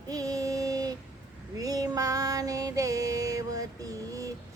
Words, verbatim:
विमाने देवती